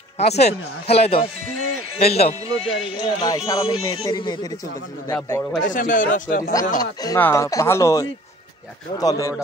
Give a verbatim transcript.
আছে খেলাই দাও তেল দাও ভাই সারাদিন মেতেরি মেতেরি চলতেছে বড় ভাই না ভালো তলে